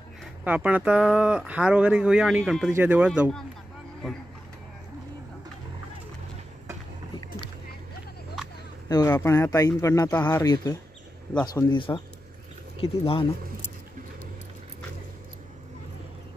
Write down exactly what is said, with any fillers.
तर आपण आता हार वगैरे घेऊया आणि गणपतीच्या देवळात जाऊ. हे बघा आपण ह्या ताईंकडनं आता हार घेतोय जास्वंदीचा. किती दहा ना.